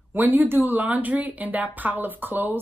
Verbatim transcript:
When you do laundry in that pile of clothes,